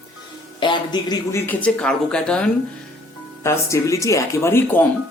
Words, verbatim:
এক ডিগ্রিগুলির ক্ষেত্রে কার্বোক্যাটায়ন তার স্টেবিলিটি একেবারেই কম,